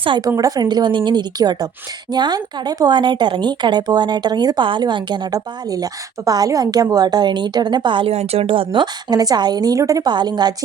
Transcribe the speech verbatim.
സായിപ്പും കൂടെ ഫ്രണ്ടിൽ വന്ന് ഇങ്ങനെ ഇരിക്കുക കേട്ടോ. ഞാൻ കടയിൽ പോകാനായിട്ട് ഇറങ്ങി കടയിൽ പോകാനായിട്ട് ഇറങ്ങിയത് പാല് വാങ്ങിക്കാനാട്ടോ. പാലില്ല. അപ്പോൾ പാല് വാങ്ങിക്കാൻ പോകാം കേട്ടോ. എണീറ്റ ഉടനെ പാല് വാങ്ങിച്ചുകൊണ്ട് വന്നു. അങ്ങനെ ചായ നീലൂട്ടന് പാലും കാച്ചി